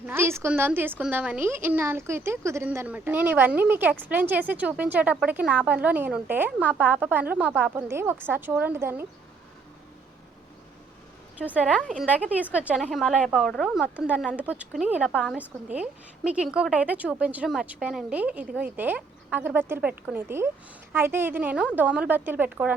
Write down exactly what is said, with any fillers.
తీసుకుందాం తీసుకుందామని ఇన్నాళ్ళకు అయితే కుదిరిందనమాట. నేను ఇవన్నీ మీకు ఎక్స్ప్లెయిన్ చేసి చూపించేటప్పటికి నా పనిలో నేనుంటే మా పాప పనిలో మా పాప ఉంది. ఒకసారి చూడండి దాన్ని, చూసారా? ఇందాకే తీసుకొచ్చాను హిమాలయ పౌడరు, మొత్తం దాన్ని అందిపుచ్చుకుని ఇలా పామేసుకుంది. మీకు ఇంకొకటి అయితే చూపించడం మర్చిపోయానండి. ఇదిగో ఇదే అగరబత్తీలు పెట్టుకునేది. అయితే ఇది నేను దోమల బత్తీలు పెట్టుకోవడానికి